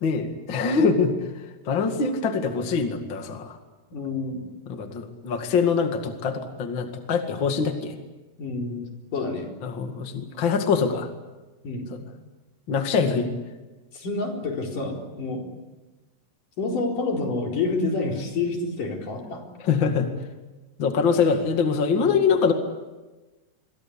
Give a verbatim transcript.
ねえバランスよく立ててほしいんだったらさ、うん、なんか惑星のなんか特化とか、特化だっけ、方針だっけ、うん、そうだね。あ、方針、開発構想か。うん、そうだ。なくちゃいいのに。それな、だからさ、もう、そもそもポロトのゲームデザインをしている人自体が変わった。そう、可能性が、でもさ、いまだになんか、